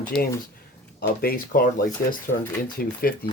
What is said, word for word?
James, a base card like this turns into fifty